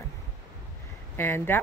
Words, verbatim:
And that